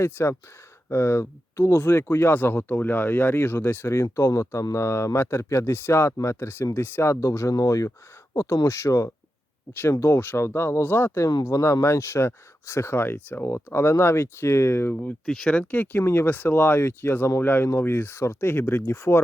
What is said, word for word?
Ту лозу, яку я заготовляю, я ріжу десь орієнтовно там на метр п'ятдесят, метр сімдесят довжиною. Ну, тому що чим довша, да, лоза, тим вона менше всихається. От. Але навіть ті черенки, які мені висилають, я замовляю нові сорти, гібридні форми.